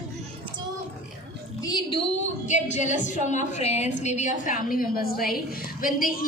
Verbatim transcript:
So we do get jealous from our friends, maybe our family members, right? When they